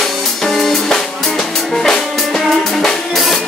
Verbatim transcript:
(no speech)